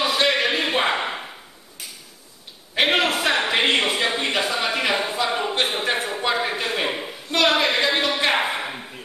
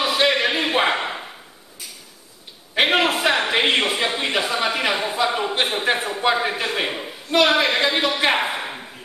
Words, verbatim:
seria, linguale. E nonostante io sia qui da stamattina, ho fatto questo il terzo o quarto intervento, non avete capito un cazzo.